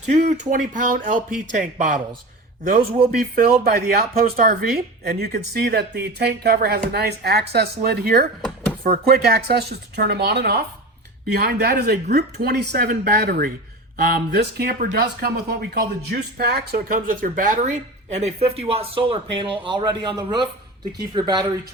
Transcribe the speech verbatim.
two twenty pound L P tank bottles. Those will be filled by the Outpost R V, and you can see that the tank cover has a nice access lid here for quick access just to turn them on and off. Behind that is a Group twenty-seven battery. Um, this camper does come with what we call the juice pack, so it comes with your battery and a fifty watt solar panel already on the roof to keep your battery charged.